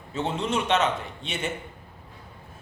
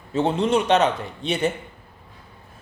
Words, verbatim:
요거 눈으로 따라갈게. 이해돼?